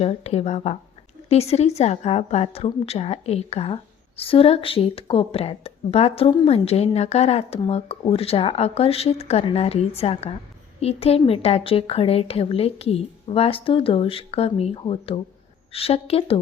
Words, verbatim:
ठेवावा. तिसरी जागा बाथरूमच्या एका सुरक्षित कोपऱ्यात. बाथरूम म्हणजे नकारात्मक ऊर्जा आकर्षित करणारी जागा. इथे मिठाचे खडे ठेवले की वास्तुदोष कमी होतो. शक्यतो